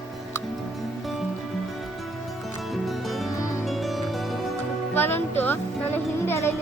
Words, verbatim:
ಪರಂತು ನಾನು ಹಿಂದೆ